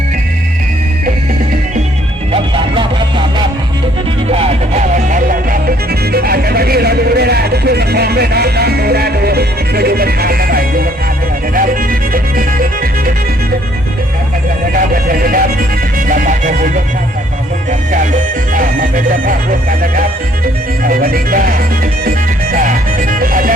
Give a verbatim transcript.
ครับสามรอบครับสามรอบอ่าจะพาเราขอเราครับอาจจะมาที่เราดูได้นะช่วยกันมองด้วยนะนะดูได้ดูช่วยดูประธานหน่อยดูประธานหน่อยนะครับครับมาเชิญนะครับมาเชิญนะครับเรามาขอบคุณทุกท่านมาร่วมกันมาเป็นเจ้าภาพร่วมกันนะครับวันนี้ก็